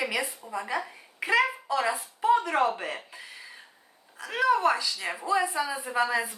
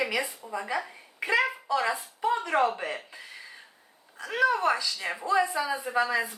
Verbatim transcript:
jest, uwaga, krew oraz podroby. No właśnie, w U S A nazywana jest